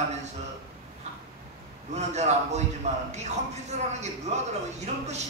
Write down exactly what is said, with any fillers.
하면서 눈은 잘 안 보이지만 이 컴퓨터라는 게 묘하더라고요. 이런 것이